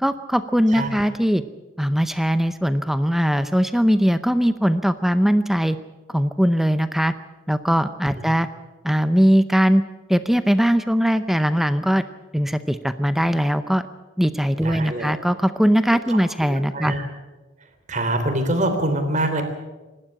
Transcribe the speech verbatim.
ก็ขอบคุณใช่นะคะที่อ่ามาแชร์ในส่วนของอ่า Social Media ก็มีผลต่อความมั่นใจของคุณเลยนะคะแล้วก็อาจจะอ่ามีการเปรียบเทียบไปบ้างช่วงแรกแต่หลังๆก็ดึงสติกลับมาได้แล้วก็ดีใจด้วยได้นะคะเลยก็ขอบคุณนะคะที่มาแชร์นะคะครับวันนี้ก็ขอบคุณมากๆเลย